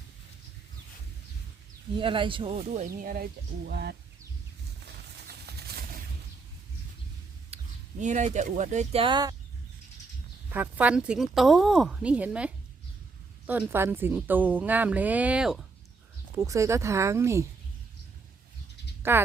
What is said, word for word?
มีอะไรโชว์ด้วยมีอะไรจะอวดมีอะไรจะอวดด้วยจ้าผักฟันสิงโตนี่เห็นไหมต้นฟันสิงโตงามแล้วปลูกใส่กระถางนี่